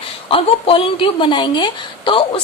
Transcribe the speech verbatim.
और वो pollen tube बनाएंगे तो उस